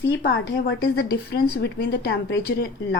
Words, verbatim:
C part है, what is the difference between the temperature